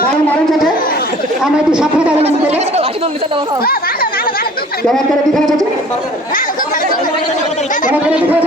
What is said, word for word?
মারুন মারুন যাতে আমরা একটু সাবধানে অবলম্বন করবো। চমৎকার কি খেলা চলছে?